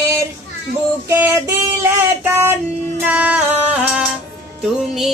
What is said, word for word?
বুকে দিলে কান্না তুমি